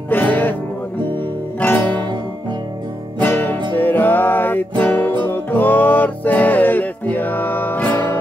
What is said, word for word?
eterno Él será tu doctor celestial.